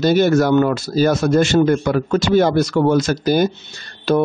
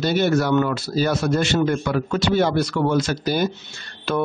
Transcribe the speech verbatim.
देंगे exam notes या suggestion paper, कुछ भी आप इसको बोल सकते हैं। तो